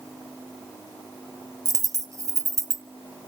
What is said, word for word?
(no speech)